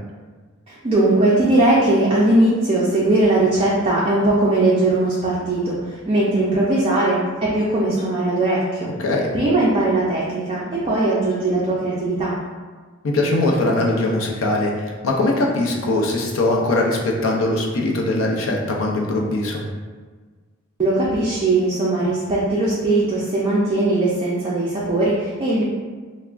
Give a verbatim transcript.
Dunque, ti direi che all'inizio seguire la ricetta è un po' come leggere uno spartito, mentre improvvisare è più come suonare ad orecchio. Okay, Prima impari la tecnica e poi aggiungi la tua creatività. mi piace molto l'analogia musicale, ma come capisco se sto ancora rispettando lo spirito della ricetta quando improvviso? Lo capisci, insomma, rispetti lo spirito se mantieni l'essenza dei sapori e il